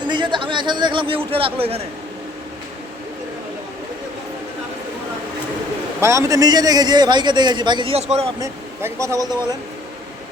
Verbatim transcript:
নিজে আমি আসাতে দেখলাম যে উঠে রাখলো এখানে। ভাই আমি তো নিজে দেখেছি, ভাইকে দেখেছি, ভাইকে জিজ্ঞাসা করেন, আপনি ভাইকে কথা বলতে বলেন।